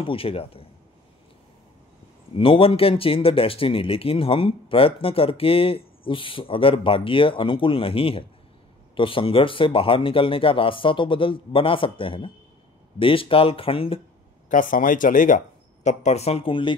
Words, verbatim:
पूछे जाते हैं। No one can change the destiny, लेकिन हम प्रयत्न करके उस अगर भाग्य अनुकूल नहीं है तो संघर्ष से बाहर निकलने का रास्ता तो बदल बना सकते हैं ना। देश काल खंड का समय चलेगा तब पर्सनल कुंडली